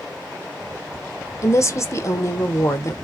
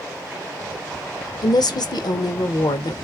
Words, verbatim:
And this was the only reward that